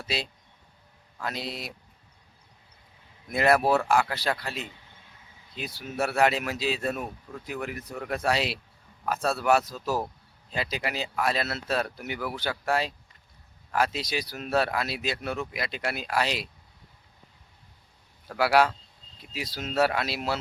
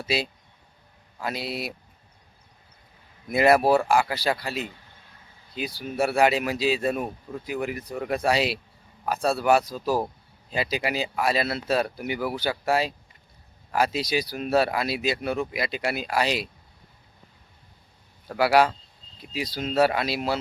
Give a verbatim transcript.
होते आणि निळ्या बोर आकाशाखाली ही सुंदर झाडे म्हणजे जणू पृथ्वीवरील स्वर्गच आहे असाच भास होतो। या ठिकाणी आल्यानंतर तुम्ही बघू शकताय अतिशय सुंदर आणि देखणं रूप या ठिकाणी आहे। तर बघा किती सुंदर आणि मन